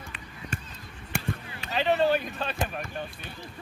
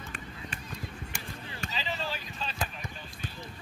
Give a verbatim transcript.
I don't know what you're talking about, Kelsey.